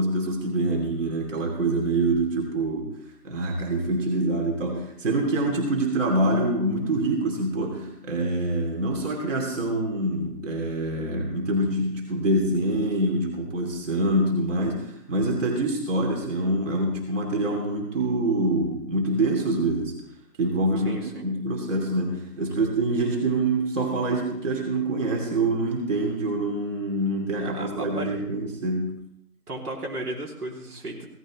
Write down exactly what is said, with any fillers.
as pessoas que veem anime, né? Aquela coisa meio do tipo, ah, cara, infantilizado e tal. Sendo que é um tipo de trabalho muito rico, assim, pô, é, não só a criação é, em termos de tipo desenho, de composição e tudo mais, mas até de história, assim, é um, é um tipo material muito, muito denso às vezes, que envolve sim, muito, sim. muito processo, né? As pessoas, tem gente que não só fala isso porque acha que não conhece, ou não entende, ou não, não tem a capacidade é, de reconhecer. Então, tal que a maioria das coisas feitas